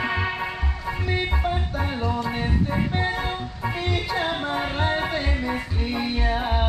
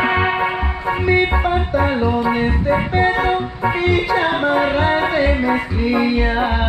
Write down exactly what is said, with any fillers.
mis pantalones de pelo y chamarras de mezclilla.